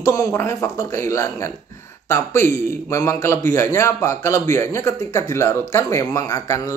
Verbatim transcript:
untuk mengurangi faktor kehilangan. Tapi memang kelebihannya apa? Kelebihannya ketika dilarutkan memang akan